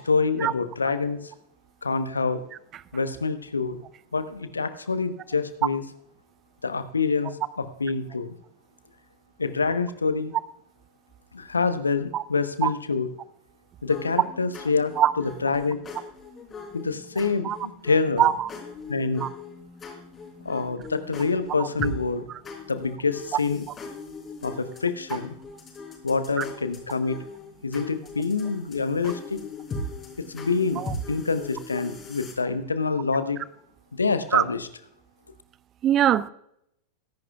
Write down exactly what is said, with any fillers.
story about dragons can't have rescued you, but it actually just means the appearance of being true. A dragon story has well verisimilitude. The characters react to the dragon with the same terror and uh, that the real person would. The biggest sin of a fiction water can commit. Isn't it being unrealistic? It's being inconsistent with the internal logic they established. Yeah,